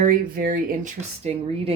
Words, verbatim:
Very, very interesting reading.